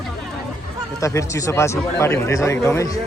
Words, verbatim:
यता फेरि चिसो पासी पार्टी हुँदैछ एकदमै।